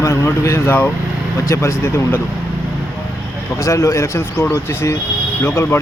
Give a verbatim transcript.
మనకు నోటిఫికేషన్ రావు, వచ్చే పరిస్థితి అయితే ఉండదు. ఒకసారి ఎలక్షన్స్ కోడ్ వచ్చేసి లోకల్ బాడీ